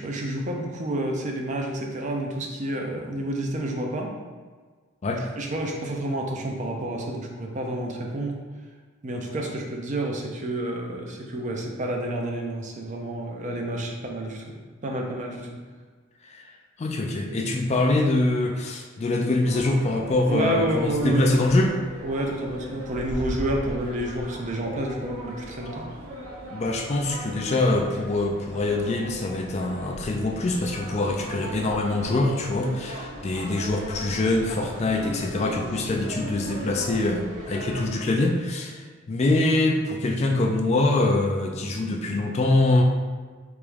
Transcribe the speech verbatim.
Je joue pas beaucoup, euh, c'est les mages, et cetera. Donc tout ce qui est euh, au niveau des systèmes, je vois pas. Ouais. Je sais pas, je peux pas faire vraiment attention par rapport à ça, donc je pourrais pas vraiment te répondre. Mais en tout cas, ce que je peux te dire, c'est que, euh, c'est que ouais, c'est pas la dernière année, non, c'est vraiment, euh, là, les mages, c'est pas mal du tout. Pas mal, pas mal du tout. Ok, ok. Et tu me parlais de, de la nouvelle mise à jour par rapport Ouais, euh, ouais, pour se ouais, déplacer dans le jeu? ouais, ouais, tout à fait. Pour les nouveaux joueurs, pour les joueurs qui sont déjà en place, je vois, depuis très longtemps. Bah, je pense que déjà pour, euh, pour Riot Games, ça va être un, un très gros plus parce qu'ils vont pouvoir récupérer énormément de joueurs, tu vois. Des, des joueurs plus jeunes, Fortnite, et cetera, qui ont plus l'habitude de se déplacer euh, avec les touches du clavier. Mais pour quelqu'un comme moi, euh, qui joue depuis longtemps,